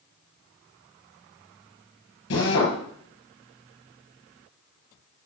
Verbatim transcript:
(no speech)